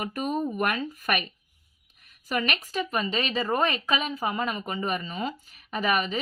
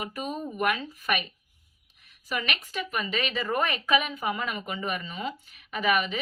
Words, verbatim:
two one five. So next step வந்து இத row echelon form நம்ம கொண்டு வரணும். அதாவது